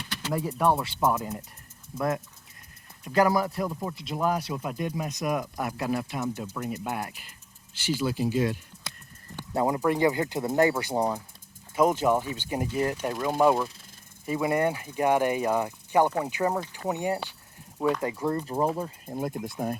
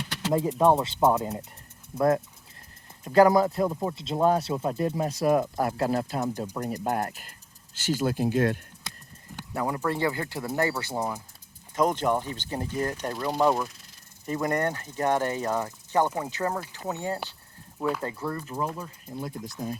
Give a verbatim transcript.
and they get dollar spot in it. But I've got a month till the fourth of July, so if I did mess up, I've got enough time to bring it back. She's looking good. Now I want to bring you over here to the neighbor's lawn. I told y'all he was going to get a real mower. He went in, he got a uh, California trimmer, twenty inch, with a grooved roller, and look at this thing.